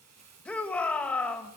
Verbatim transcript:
Two, um,